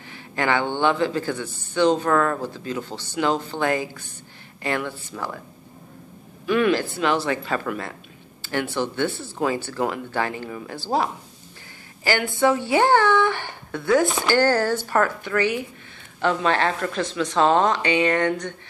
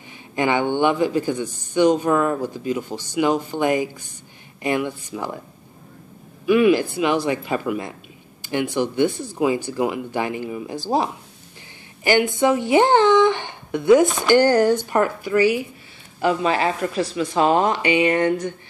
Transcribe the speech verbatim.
And I love it because it's silver with the beautiful snowflakes. And let's smell it. Mmm, it smells like peppermint. And so this is going to go in the dining room as well. And so yeah, this is part three of my after Christmas haul. And